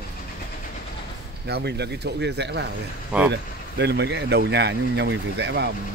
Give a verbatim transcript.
Nhà mình là cái chỗ kia rẽ vào. Đây, wow. này, đây là mấy cái đầu nhà nhưng nhà mình phải rẽ vào